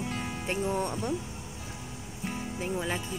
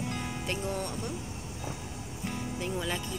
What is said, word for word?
tengok apa, tengok laki